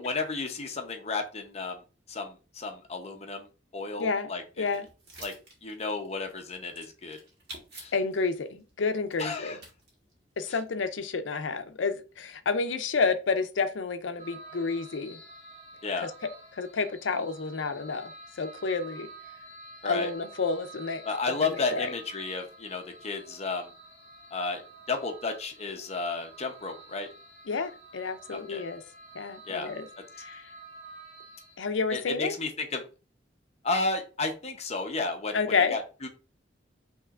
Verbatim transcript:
whenever you see something wrapped in um, some some aluminum foil, yeah, like if, yeah. like you know whatever's in it is good. And greasy. Good and greasy. It's something that you should not have. It's, I mean, you should, but it's definitely going to be greasy. Yeah. Because pa- paper towels was not enough. So clearly, right. aluminum foil is the next. Uh, I love that right. imagery of, you know, the kids. Um, uh, double Dutch is uh, jump rope, right? Yeah, it absolutely okay. is. Yeah, yeah, it is. That's, have you ever it, seen it? It makes me think of. Uh, I think so. Yeah, when, okay. when you got two,